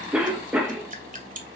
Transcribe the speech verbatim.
(no speech)